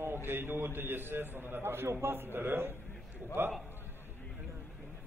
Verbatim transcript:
Kaido, T I S F, on en a parlé tout à l'heure, ou pas.